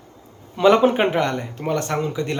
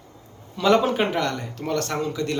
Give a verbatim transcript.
मला पण कंटाळा आलाय तुम्हाला सांगून कधी